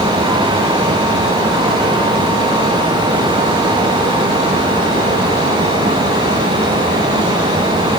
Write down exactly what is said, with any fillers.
(no speech)